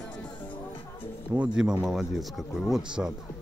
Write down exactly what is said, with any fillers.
Вот Дима молодец какой. Вот сад.